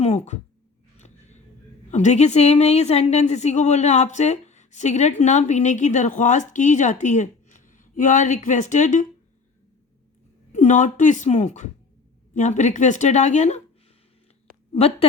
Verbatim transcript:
Smoke. अब देखिए same है ये सेंटेंस, इसी को बोल रहे हैं आपसे सिगरेट ना पीने की दरख्वास्त की जाती है। You are requested not to smoke, यहाँ पे रिक्वेस्टेड आ गया ना। बदतर